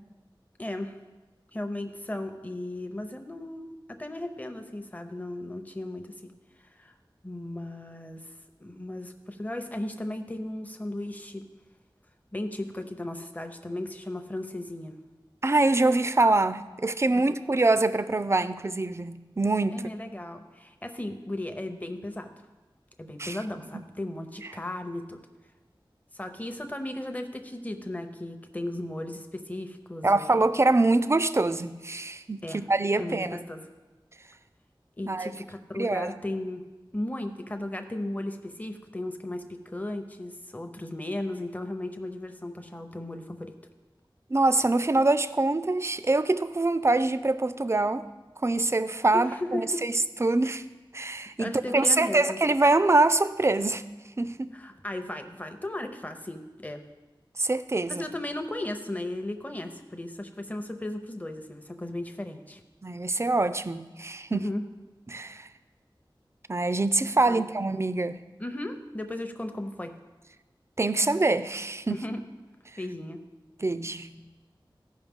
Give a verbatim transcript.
É, realmente são. E, mas eu não. Até me arrependo, assim, sabe? Não, não tinha muito assim. Mas, mas Portugal, a gente também tem um sanduíche bem típico aqui da nossa cidade também, que se chama francesinha. Ah, eu já ouvi falar. Eu fiquei muito curiosa para provar, inclusive. É Muito. bem legal. É assim, guria, é bem pesado. É bem pesadão, sabe? Tem um monte de carne e tudo. Só que isso a tua amiga já deve ter te dito, né? Que, que tem os molhos específicos, Ela é, falou que era muito gostoso, que valia a é muito pena. gostoso. E Ah, eu tipo, fiquei cada lugar curiosa. tem muito, e cada lugar tem um molho específico, tem uns que é mais picantes, outros menos, então realmente é uma diversão tu achar o teu molho favorito. Nossa, no final das contas, eu que tô com vontade de ir para Portugal, conhecer o Fábio, conhecer isso tudo. Eu Então, tenho deveria certeza que mesmo. ele vai amar a surpresa. Ai, vai, vai, tomara que faça, sim. É. Mas Certeza. eu também não conheço, né? Ele conhece, por isso acho que vai ser uma surpresa pros dois, assim, vai ser uma coisa bem diferente. Ai, vai ser ótimo. Ai, a gente se fala então, amiga. Uhum, depois eu te conto como foi. Tenho que saber. Beijinho. Beijo.